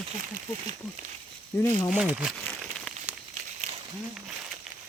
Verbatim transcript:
อยู่ในเงาไม้พุ่น